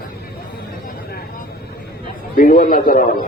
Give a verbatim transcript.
भिंगवणला करावं